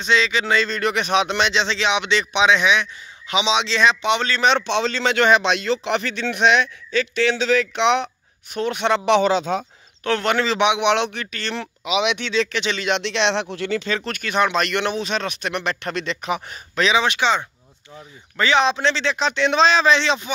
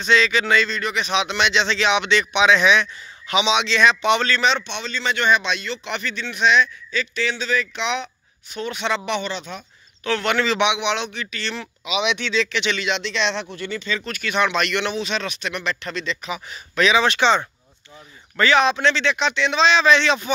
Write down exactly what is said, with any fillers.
जैसे एक नई वीडियो के साथ में जैसे कि आप देख पा रहे हैं हम आगे हैं पावली में। और पावली में जो है भाइयों काफ़ी दिन से एक तेंदुए का शोर शराबा हो रहा था, तो वन विभाग वालों की टीम आवे थी, देख के चली जाती कि ऐसा कुछ नहीं। फिर कुछ किसान भाइयों ने वो उसे रास्ते में बैठा भी देखा। भैया नमस्कार। नमस्कार भैया, आपने भी देखा तेंदुआ या वैसी अफवाह?